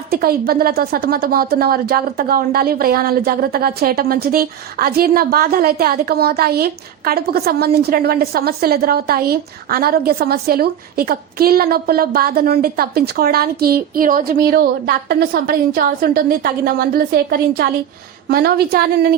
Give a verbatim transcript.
ఆర్థిక ఇబ్బందులతో సతమతం అవుతున్న వారు జాగ్రత్తగా ఉండాలి. ప్రయాణాలు జాగ్రత్తగా చేయటం మంచిది. అజీర్ణ బాధలు అయితే అధికమవుతాయి. కడుపుకు సంబంధించినటువంటి సమస్యలు ఎదురవుతాయి. అనారోగ్య సమస్యలు, ఇక కీళ్ల నొప్పుల బాధ నుండి తప్పించుకోవడానికి ఈ రోజు మీరు డాక్టర్ను సంప్రదించాల్సి ఉంటుంది. తగిన మందులు సేకరించాలి. మనోవిచారణని